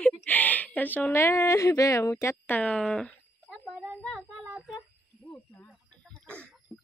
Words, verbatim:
cho xong nó về một chất tờ